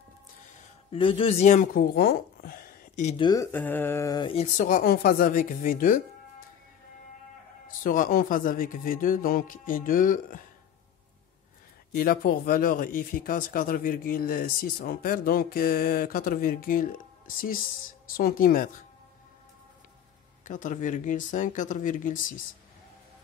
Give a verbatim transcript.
Le deuxième courant, I deux, euh, il sera en phase avec V deux. Sera en phase avec V deux, donc I deux, il a pour valeur efficace quatre virgule six ampères, donc euh, quatre virgule six centimètres. quatre virgule cinq, quatre virgule six.